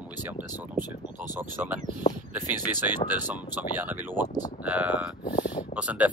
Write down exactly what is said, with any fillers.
Vi ser om det är så de ser ut mot oss också, men det finns vissa ytor som, som vi gärna vill åt. Eh, och sen